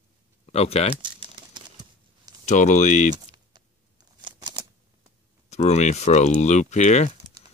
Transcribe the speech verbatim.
Okay. Totally threw me for a loop here.